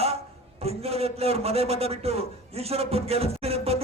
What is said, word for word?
ತಿಂಗಳ ಗಟ್ಟಲೆ ಅವ್ರು ಮನೆ ಮಠ ಬಿಟ್ಟು ಈಶ್ವರಪ್ಪನ ಗೆಲ್ಲಿಸ್ತೀನಿ